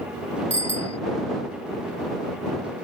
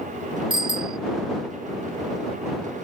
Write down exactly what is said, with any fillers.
(no speech)